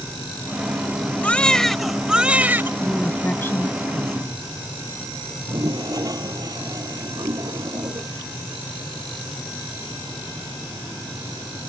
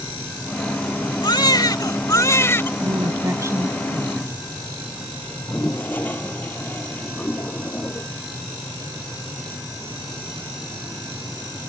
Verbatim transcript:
reflection.